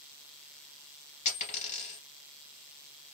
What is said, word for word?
(no speech)